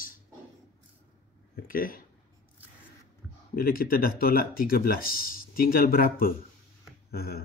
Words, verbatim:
Okey. Bila kita dah tolak tiga belas, tinggal berapa? Ha.